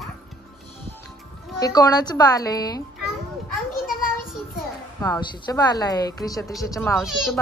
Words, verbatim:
हे कोणाचं बाल आहे? मावशीचं बाल आहे. क्रिशा त्रिशाच्या मावशीचं बाल